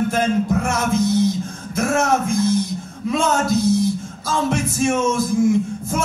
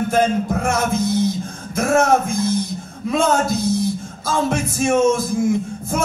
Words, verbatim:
ten pravý, dravý, mladý, ambiciózní